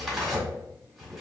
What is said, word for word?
(no speech)